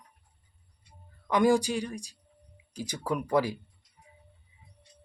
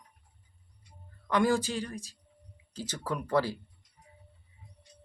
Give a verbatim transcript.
আমিও চেয়ে রয়েছি। কিছুক্ষণ পরে